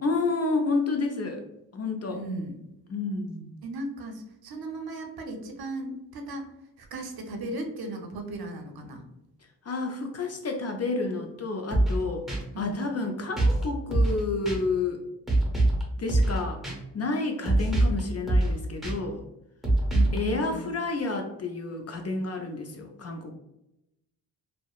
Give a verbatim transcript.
ああ、本当です。本当。うん。うん。で、なんかそそのままやっぱり一番ただふかして食べるっていうのがポピュラーなのかな。ああ、ふかして食べるのと、あと、あ、多うん。分韓国でしかない家電かもしれないんですけど、うんうんエアフライヤーっていう家電があるんですよ、韓国。